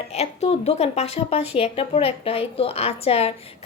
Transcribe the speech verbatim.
এত দোকান পাশাপাশি একটা পর একটা, এই তো আচার